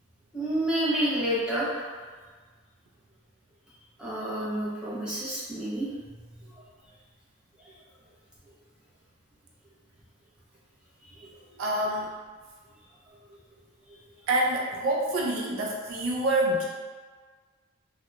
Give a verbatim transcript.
Maybe later. Uh, no promises, maybe. Um, and hopefully, the fewer